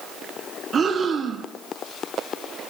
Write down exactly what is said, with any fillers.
(no speech)